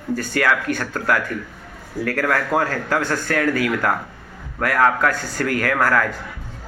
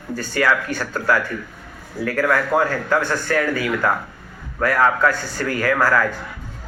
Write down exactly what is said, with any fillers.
जिससे आपकी शत्रुता थी, लेकिन वह कौन है? तव शिष्येण धीमता, वह आपका शिष्य भी है महाराज।